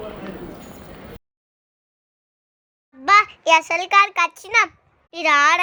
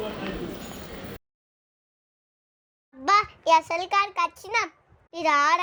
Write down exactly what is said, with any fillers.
అసలు కాడికి వచ్చినాం. ఇది ఆడ